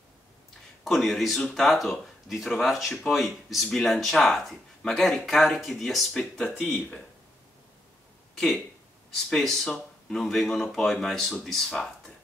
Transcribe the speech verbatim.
con il risultato di trovarci poi sbilanciati, magari carichi di aspettative, che spesso non vengono poi mai soddisfatte.